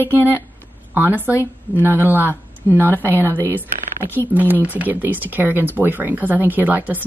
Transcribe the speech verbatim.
in it. Honestly, not gonna lie, not a fan of these. I keep meaning to give these to Kerrigan's boyfriend because I think he'd like to